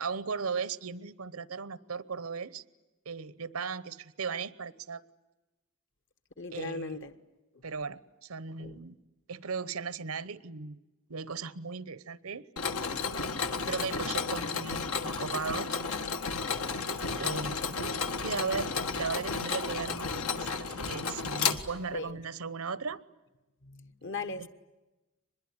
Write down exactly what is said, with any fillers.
a un cordobés y en vez de contratar a un actor cordobés, eh, le pagan, que yo, estebanés para que sea... Literalmente. Eh, pero bueno, son, es producción nacional y, y hay cosas muy interesantes. Creo que hay proyectos muy copados. Y a ver, la verdad que me voy a pegar más. Si después me recomendás alguna otra. Dale.